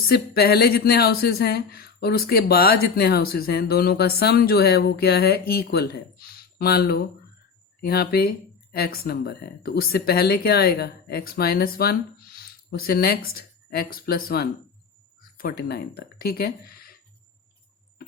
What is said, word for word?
उससे पहले जितने हाउसेस हैं और उसके बाद जितने हाउसेस हैं दोनों का सम जो है वो क्या है, इक्वल है। मान लो यहाँ पे x नंबर है तो उससे पहले क्या आएगा, x माइनस वन, उससे next x plus one, forty nine तक। ठीक है,